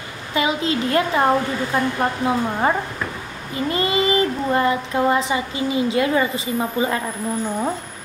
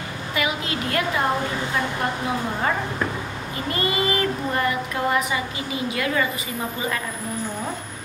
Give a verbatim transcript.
T L D atau dudukan plat nomor ini buat Kawasaki Ninja dua ratus lima puluh R R Mono.